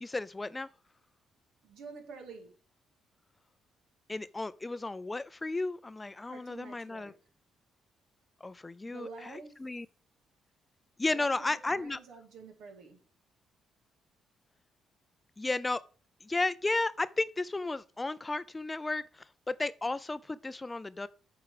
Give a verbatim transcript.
You said it's what now? Juniper Lee. And it, on it was on what for you? I'm like, I don't know. Cartoon That might not have. Network. Oh, for The you, life, actually. Yeah, the no, no. life of I, the I know. times of Juniper Lee. Yeah, no. Yeah, yeah. I think this one was on Cartoon Network, but they also put this one on the W.